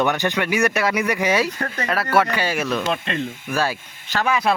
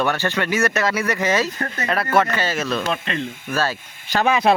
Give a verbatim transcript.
মানে শেষ নিজের টাকা নিজে খেয়ে একটা কট খাইয়া গেল, যাই সাবাস।